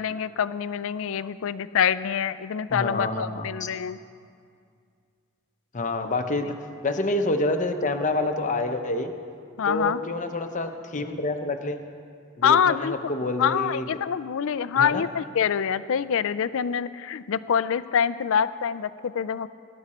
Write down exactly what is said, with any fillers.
मिलेंगे कब नहीं मिलेंगे ये भी कोई डिसाइड नहीं है, इतने सालों बाद हाँ कब मिल हाँ रहे हैं। हाँ बाकी तो, वैसे मैं ये सोच रहा था जैसे कैमरा वाला तो आएगा ही, हाँ तो हाँ। क्यों ना थोड़ा सा थीम ड्रेस रख ले, ग्रुप हाँ में बिल्कुल। सबको बोल देंगे हाँ ये तो मैं कि, भूल ही, हाँ है ना। ये सही कह रहे हो यार, सही कह रहे हो। जैसे हमने जब कॉलेज टाइम से लास्ट टाइम रखे थे, जब हम